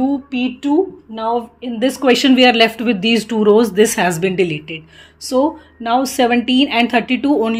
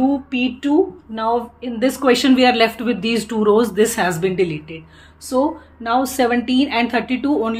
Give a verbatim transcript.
two P two. Now in this question we are left with these two rows. This has been deleted. So now seventeen and thirty-two only